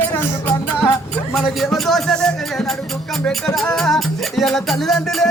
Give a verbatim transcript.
మనకేమో దోష లేక దుఃఖం పెట్టరా ఇలా తల్లిదండ్రులే